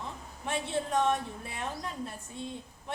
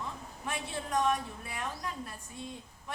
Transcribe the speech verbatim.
มายืนรออยู่แล้วนั่นน่ะสิ